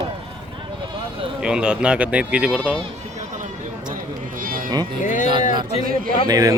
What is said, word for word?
ಈ ಒಂದು ಹದಿನಾಲ್ಕು ಹದಿನೈದು ಕೆ ಜಿ ಬರ್ತಾವೆ. ಹ್ಞೂ ಹದಿನೈದು